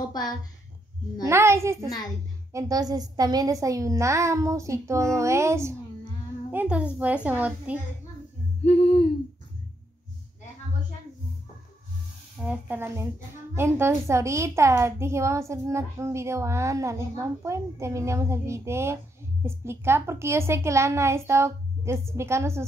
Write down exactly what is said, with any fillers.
Ropa, nada, nada hiciste. Nadita. Entonces también desayunamos y todo eso. Entonces por ese motivo. Ahí está la nena. Entonces ahorita dije vamos a hacer una, un video a Ana. Les van pues, terminamos el video. Explicar porque yo sé que la Ana ha estado explicando sus